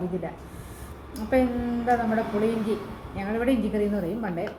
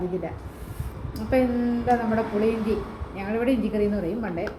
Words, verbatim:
ഇതില്ല. അപ്പോൾ എന്താ നമ്മുടെ പുളിയിഞ്ചി, ഞങ്ങളിവിടെ ഇഞ്ചിക്കറി എന്ന് പറയും പണ്ടേ.